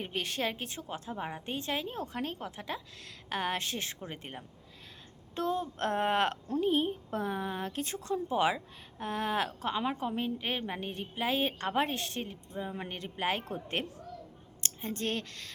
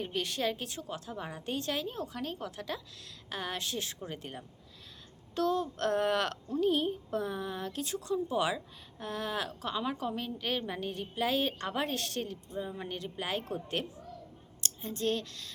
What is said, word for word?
বেশি আর কিছু কথা বাড়াতেই চাইনি, ওখানেই কথাটা শেষ করে দিলাম। তো উনি কিছুক্ষণ পর আমার কমেন্টের মানে রিপ্লাই আবার এসছে, মানে রিপ্লাই করতে যে